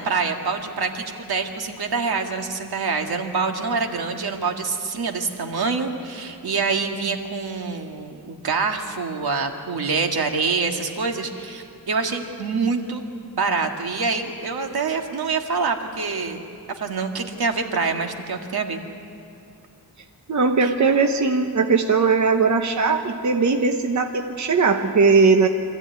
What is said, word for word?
praia, balde de praia, kit com dez por cinquenta reais, era sessenta reais. Era um balde, não era grande, era um balde assim, desse tamanho. E aí vinha com o garfo, a colher de areia, essas coisas. Eu achei muito barato. E aí eu até ia, não ia falar, porque eu falei, não, o que, que tem a ver praia? Mas pior que tem a ver. Não, pior que tem a ver sim. A questão é agora achar e também ver se dá tempo de chegar, porque... Né?